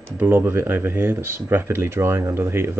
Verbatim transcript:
the blob of it over here that's rapidly drying under the heat of